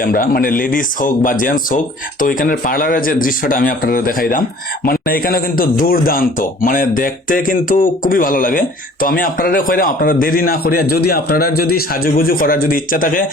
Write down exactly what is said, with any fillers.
আমরা মানে লেডিস হোক বা জেন্টস হোক। তো এখানের পার্লারের যে দৃশ্যটা আমি আপনাদের দেখাই দাম, মানে এখানে কিন্তু দুর্দান্ত, মানে দেখতে কিন্তু খুবই ভালো লাগে। তো আমি আপনারা কইরাম আপনারা দেরি না করিয়া যদি আপনারা যদি সাজুগুজু করার যদি ইচ্ছা থাকে